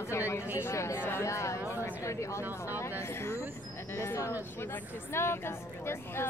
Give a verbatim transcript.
T-shirt. Yeah, this is for the all smooth, and then this one she went to see. No, because this. Uh,